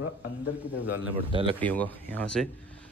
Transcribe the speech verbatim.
अंदर की तरफ डालना पड़ता है लकड़ियों को यहाँ से।